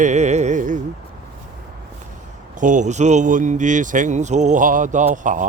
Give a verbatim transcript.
고수운디 생소하다 화